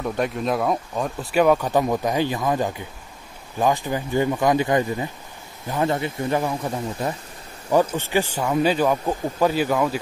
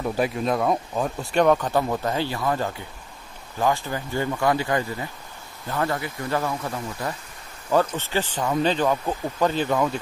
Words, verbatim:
होता है क्यूंजा गांव, और उसके बाद ख़त्म होता है यहाँ जाके लास्ट में जो ये मकान दिखाई दे रहे हैं, यहाँ जाके क्यूंजा गांव ख़त्म होता है। और उसके सामने जो आपको ऊपर ये गांव